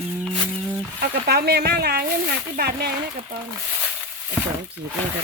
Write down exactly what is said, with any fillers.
เอากระเป๋าแม่มาลาเงินหาที่บาทแม่ให้กระเป๋าสองขีดเลย